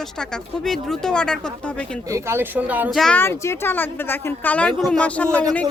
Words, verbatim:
দশ টাকা। খুবই দ্রুত অর্ডার করতে হবে কিন্তু, যার যেটা লাগবে। দেখেন কালারগুলো মাশাআল্লাহ অনেক